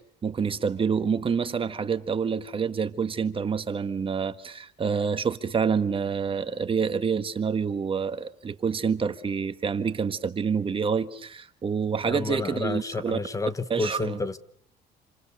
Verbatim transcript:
ممكن يستبدلوا. ممكن مثلا حاجات، اقول لك حاجات زي الكول سنتر مثلا. آه، آه، شفت فعلا آه، ري- ريال سيناريو آه، لكول سنتر في في امريكا مستبدلينه بالاي اي، يا وحاجات عم زي انا كده. انا ش- انا الشغلانات ما اشتغلت في كول تبقاش. سنتر